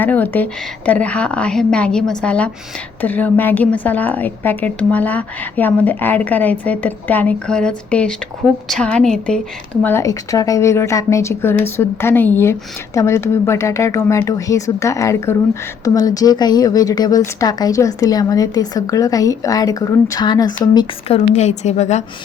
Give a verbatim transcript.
होते. तर हा आहे मॅगी मसाला. तर मॅगी मसाला एक पॅकेट तुम्हाला यामध्ये ॲड करायचं आहे. तर त्याने खरंच टेस्ट खूप छान येते. तुम्हाला एक्स्ट्रा काही वेगळं टाकण्याची गरजसुद्धा नाही आहे. त्यामध्ये तुम्ही बटाटा, टोमॅटो हे सुद्धा ॲड करून तुम्हाला जे काही व्हेजिटेबल्स टाकायचे असतील यामध्ये ते सगळं काही ॲड करून छान असं मिक्स करून घ्यायचं आहे बघा.